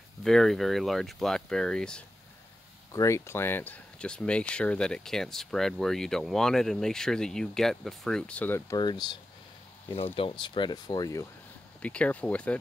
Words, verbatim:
Very, very large blackberries. Great plant. Just make sure that it can't spread where you don't want it, and make sure that you get the fruit so that birds, you know, don't spread it for you. Be careful with it.